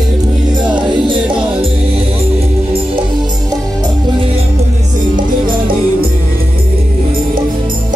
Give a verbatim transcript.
(no speech)